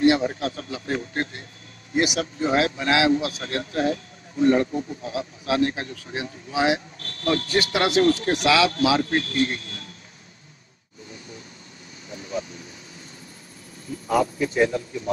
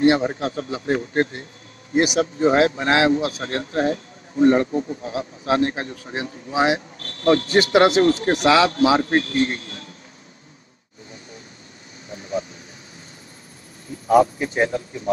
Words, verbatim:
दुनिया भर का सब लफड़े होते थे। ये सब जो है बनाया हुआ षड्यंत्र है, उन लड़कों को फंसाने का जो षड्यंत्र हुआ है और जिस तरह से उसके साथ मारपीट की गई है। लोगों को धन्यवाद आपके चैनल के